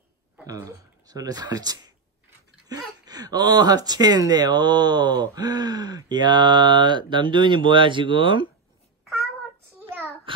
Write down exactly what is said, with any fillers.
어, 손에 잡지. 어, 합체했네. 오. 이야, 남도윤이 뭐야, 지금?